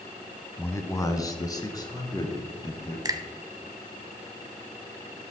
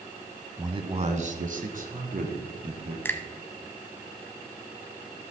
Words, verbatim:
When it was the Six Hundred, Victor.